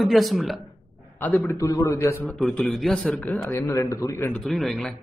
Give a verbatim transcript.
வித்தியாசம் இல்லை. அது எப்படி துளி கூட வித்தியாசம் இல்லை? துளி துளி வித்தியாசம் இருக்கு. அது என்ன? ரெண்டு துளி ரெண்டு துளின்னு வைங்களேன்.